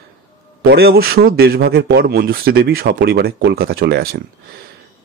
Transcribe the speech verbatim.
পরে অবশ্য দেশভাগের পর মঞ্জুশ্রী দেবী সপরিবারে কলকাতা চলে আসেন।